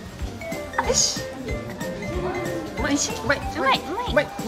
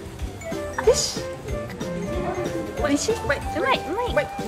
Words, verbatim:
よし。おいしい。うまい、うまい。